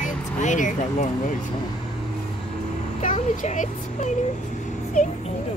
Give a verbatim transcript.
Giant spider. Yeah, it's got long legs, huh? Found a giant spider. See?